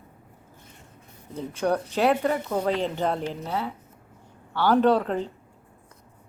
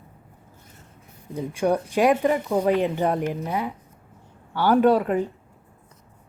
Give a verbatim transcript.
இதில் க்ஷேத்திர கோவை என்றால் என்ன, ஆன்றோர்கள்